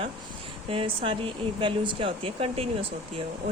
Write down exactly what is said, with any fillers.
सारी वैल्यूज़ क्या होती है, कंटिन्यूस होती है।